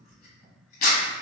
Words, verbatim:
(no speech)